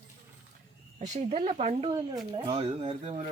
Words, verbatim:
പക്ഷെ ഇതല്ല പണ്ട് മുതലുള്ള